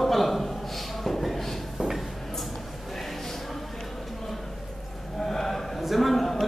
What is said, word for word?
زمان